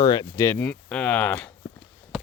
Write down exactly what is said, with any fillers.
It didn't. Uh,